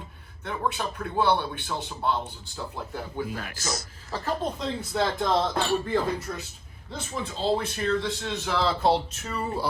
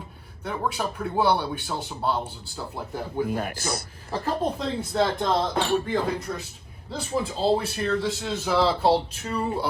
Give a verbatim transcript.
then it works out pretty well, and we sell some bottles and stuff like that with nice. that. So a couple things that uh, that would be of interest. This one's always here. This is uh, called two